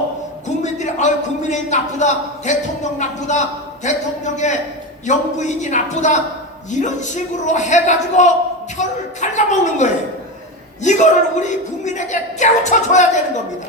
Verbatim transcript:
국민들이 아 국민의힘 나쁘다, 대통령 나쁘다, 대통령의 영부인이 나쁘다, 이런 식으로 해가지고 표를 갉아먹는 거예요. 이거를 우리 국민에게 깨우쳐 줘야 되는 겁니다.